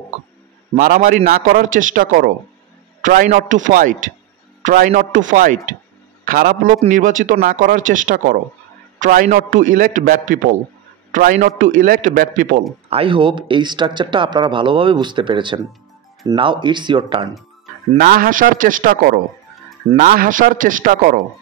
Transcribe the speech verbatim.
মারামারি না করার চেষ্টা করো। Try not to fight, try not to fight. খারাপ লোক নির্বাচিত না করার চেষ্টা করো। Try not to elect bad people, try not to elect bad people. I hope এই স্ট্রাকচারটা আপনারা ভালোভাবে বুঝতে পেরেছেন। Now it's your turn. না হাসার চেষ্টা করো, না হাসার চেষ্টা করো।